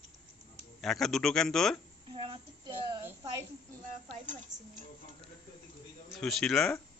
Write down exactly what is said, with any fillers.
একা দুটো কেন তোর? সুশীলা